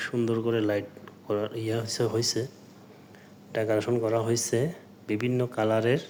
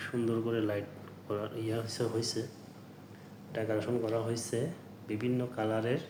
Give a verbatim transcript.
সুন্দর করে লাইট করার ইয়া হয়েছে এটা কানেকশন করা হয়েছে বিভিন্ন কালারের